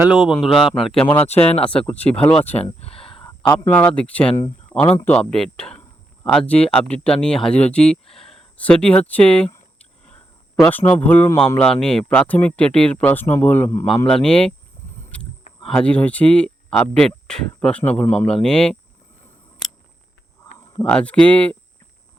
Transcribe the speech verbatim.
Hello বন্ধুরা, আপনারা কেমন আছেন? আশা করছি ভালো আছেন। আপনারা দেখছেন অনন্ত আপডেট। আজ যে আপডেটটা নিয়ে হাজির হয়েছি সেটি হচ্ছে প্রশ্নভুল মামলা নিয়ে, প্রাথমিক টেটের প্রশ্নভুল মামলা নিয়ে হাজির হয়েছি। আপডেট প্রশ্নভুল মামলা নিয়ে আজকে